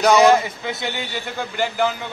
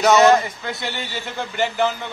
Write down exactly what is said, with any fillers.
specially जैसे कोई break down में